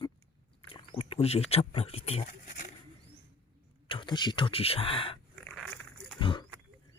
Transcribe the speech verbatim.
कुत्तोचे चप्पल होती चौथाची चौथीच्या